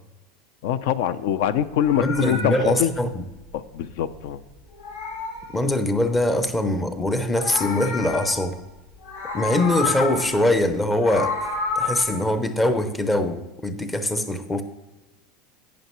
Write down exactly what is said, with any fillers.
اه طبعا، وبعدين كل ما تكون منظر انت الجبال محافظ. اصلا، اه بالظبط اه. منظر الجبال ده اصلا مريح نفسي ومريح للاعصاب، مع انه يخوف شويه، اللي هو تحس ان هو بيتوه كده و- ويديك احساس بالخوف.